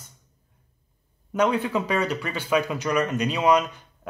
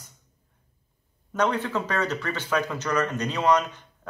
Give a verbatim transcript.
Now if you compare the previous flight controller and the new one,